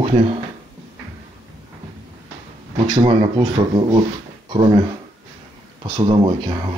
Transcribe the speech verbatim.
Кухня максимально пусто, вот кроме посудомойки.